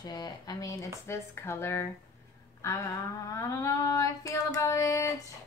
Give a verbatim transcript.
Shit. I mean, it's this color. I, I don't know how I feel about it.